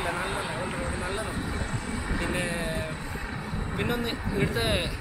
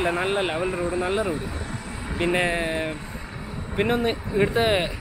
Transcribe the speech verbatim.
നല്ല level road, നല്ല road. പിന്നെ പിന്നൊന്ന് ഇവിടുത്തെ